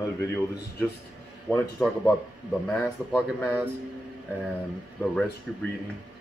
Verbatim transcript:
Another video. This is just wanted to talk about the mask, the pocket mask, and the rescue breathing.